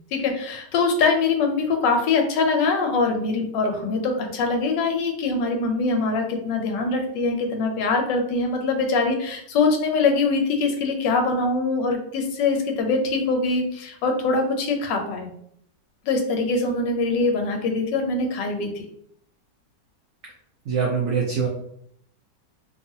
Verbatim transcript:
ठीक है? तो उस टाइम मेरी मम्मी को काफ़ी अच्छा लगा और मेरी और हमें तो अच्छा लगेगा ही कि हमारी मम्मी हमारा कितना ध्यान रखती है, कितना प्यार करती हैं। मतलब बेचारी सोचने में लगी हुई थी कि इसके लिए क्या बनाऊँ और किससे इसकी तबीयत ठीक होगी और थोड़ा कुछ ये खा पाए। तो इस तरीके से उन्होंने मेरे लिए बना के दी थी और मैंने खाई भी थी। जी, आपने बड़ी अच्छी बात